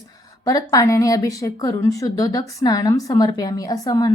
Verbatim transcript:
परत पाण्याने अभिषेक करून शुद्धोदक स्नानम समर्पयामी असं म्हण